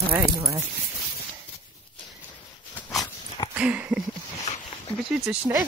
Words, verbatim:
Hai nu mal. Du bist viel zu schnell.